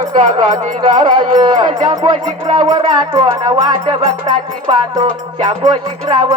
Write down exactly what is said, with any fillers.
शंभो शिखरावर राहतो न वाट भक्ताची पाहतो शंभो शिखरावर